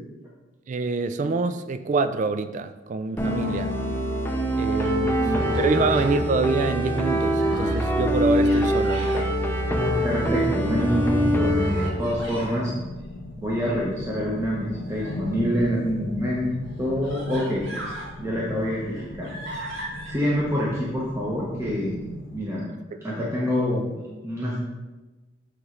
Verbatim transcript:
Eh, somos eh, cuatro ahorita con mi familia. Eh, pero ellos van a venir todavía en diez minutos, entonces yo por ahora estoy solo. Perfecto. Bueno, de todas formas, voy a revisar alguna visita disponible en el momento. Ok, ya le acabo de identificar. Sígueme por aquí, por favor, que, mira, acá tengo una